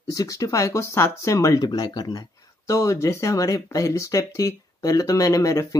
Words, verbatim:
Sixty five को सात से मल्टीप्लाई करना है। तो जैसे हमारी पहली स्टेप थी, पहले तो मैंने मेरे